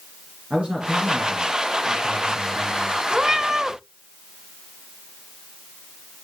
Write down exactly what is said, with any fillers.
I was not thinking about that.